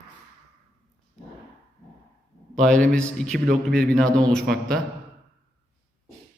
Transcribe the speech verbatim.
Dairemiz iki bloklu bir binadan oluşmakta.